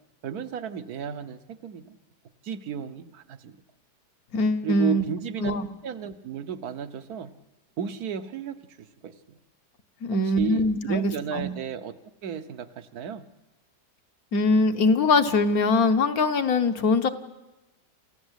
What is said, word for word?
젊은 사람이 내야 하는 세금이나 복지 비용이 많아집니다. 그리고 음. 빈집이나 어. 囤지 않는 건물도 많아져서 도시에 활력이 줄 수가 있습니다. 혹시 음. 이런 변화에 알겠어. 대해 어떻게 생각하시나요? 음. 인구가 줄면 환경에는 좋은 점